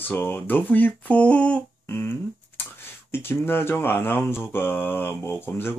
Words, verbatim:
그래서 너무 이뻐. 음? 이 김나정 아나운서가 뭐 검색